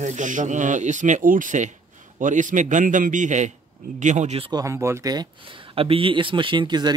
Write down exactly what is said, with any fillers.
गंदम, इसमें ऊट्स है और इसमें गंदम भी है, गेहूं जिसको हम बोलते हैं। अभी ये इस मशीन के जरिए